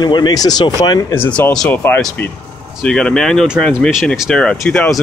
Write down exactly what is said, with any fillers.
What makes this so fun is it's also a five speed. So you got a manual transmission Xterra two thousand